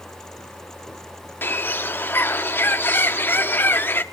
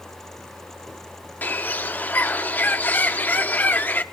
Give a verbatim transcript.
(no speech)